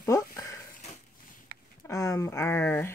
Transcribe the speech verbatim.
book, um, our